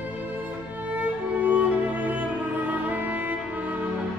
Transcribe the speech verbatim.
(no speech)